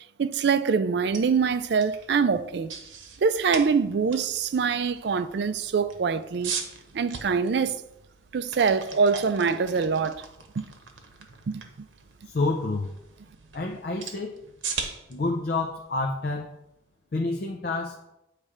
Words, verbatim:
It's like reminding myself I'm okay. This habit boosts my confidence so quietly, and kindness to self also matters a lot. So true. And I say good jobs after finishing tasks